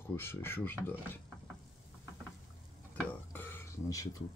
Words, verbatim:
Хочется еще ждать. Так, значит, вот